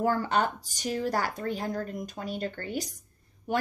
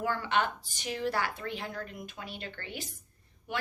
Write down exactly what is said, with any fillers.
warm up to that three hundred twenty degrees.